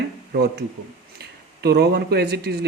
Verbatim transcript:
रो to को। तो रो one को एज इट इज